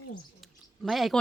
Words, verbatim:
ไม่ไอ้คน